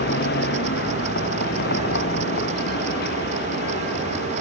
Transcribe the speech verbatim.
(no speech)